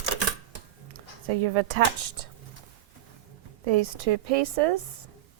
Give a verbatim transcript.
So you've attached these two pieces